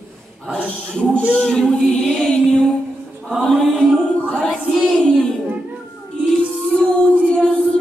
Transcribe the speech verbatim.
Ощущим велению, по моему хотению, и всю тебя